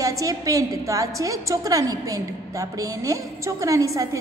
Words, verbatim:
આ છે પેન્ટ, તો આ છે છોકરાની પેન્ટ, તો આપણે એને છોકરાની સાથે